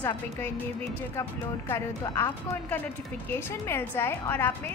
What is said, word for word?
जब भी कोई न्यू वीडियो का अपलोड करूँ तो आपको उनका नोटिफिकेशन मिल जाए और आप